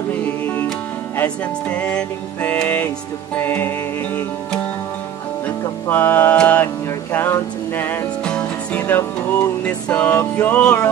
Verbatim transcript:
me as I'm standing face to face. I look upon your countenance and see the fullness of your